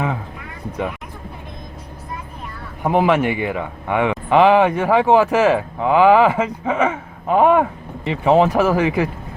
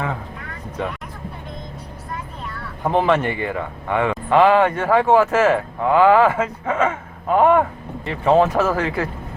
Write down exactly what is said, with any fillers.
아 진짜 한 번만 얘기해라. 아유 아 이제 살 것 같아. 아, 아 이 병원 찾아서 이렇게